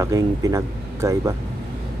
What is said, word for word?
aking pinagkaiba.